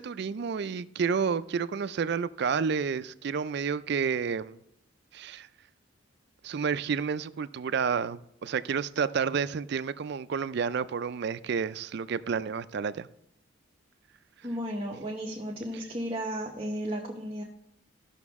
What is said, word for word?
turismo y quiero, quiero conocer a locales, quiero medio que sumergirme en su cultura, o sea, quiero tratar de sentirme como un colombiano por un mes, que es lo que planeo estar allá. Bueno, buenísimo. Tienes que ir a eh, la comunidad